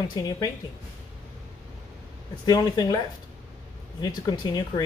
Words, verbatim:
Continue painting. It's the only thing left. You need to continue creating.